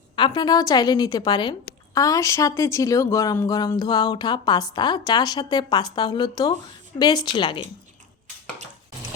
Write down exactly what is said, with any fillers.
আপনারাও চাইলে নিতে পারেন। আর সাথে ছিল গরম গরম ধোয়া ওঠা পাস্তা, যার সাথে পাস্তা হলো তো বেস্ট লাগে।